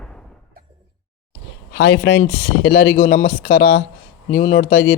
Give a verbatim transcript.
Hi friends, ಎಲ್ಲರಿಗೂ ನಮಸ್ಕಾರ. ನೀವು ನೋಡ್ತಾ ಇದ್ದೀರಿ